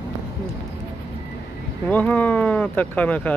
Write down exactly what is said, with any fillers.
वहाँ तक खाना खा